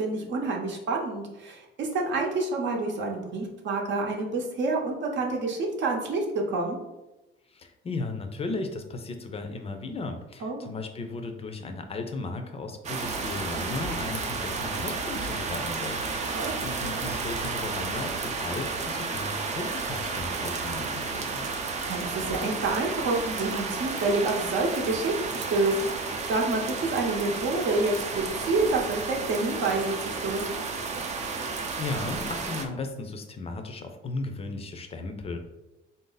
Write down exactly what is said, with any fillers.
Finde ich unheimlich spannend. Ist denn eigentlich schon mal durch so eine Briefmarke eine bisher unbekannte Geschichte ans Licht gekommen? Ja, natürlich, das passiert sogar immer wieder. Zum Oh, Beispiel wurde durch eine alte Marke aus Penicillin ein komplexer Hausflugzeug hergestellt. Und die sind dann später miteinander vertauscht und zu einem Druckfahrstuhl ausgemacht. ja, das ist ja echt beeindruckend, wie man zufällig auf solche Geschichten stößt. Sag mal, gibt es eine Methode, jetzt gezielt auf versteckte Hinweise zu stoßen? Ja, achte am besten systematisch auf ungewöhnliche Stempel.